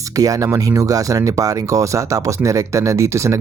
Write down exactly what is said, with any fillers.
Kaya naman hinugasan na ni paring Kosa tapos nirekta na dito sa